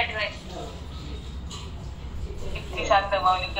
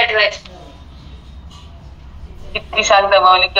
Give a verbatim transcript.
किती सांगता माऊली